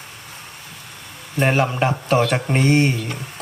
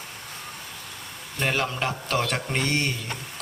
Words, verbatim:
และลำดับต่อจากนี้